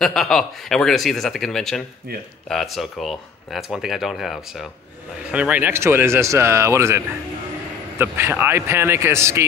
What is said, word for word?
And we're going to see this at the convention? Yeah. That's so cool. That's one thing I don't have, so. Nice. I mean, right next to it is this, uh, what is it? The I Panic Escape